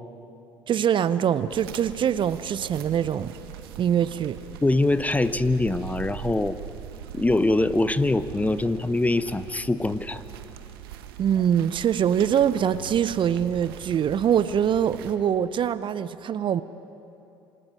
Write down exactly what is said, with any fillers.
就是这两种，就就是这种之前的那种音乐剧。对，因为太经典了，然后有有的我身边有朋友真的他们愿意反复观看。嗯，确实，我觉得这都是比较基础的音乐剧。然后我觉得，如果我正儿八经去看的话，我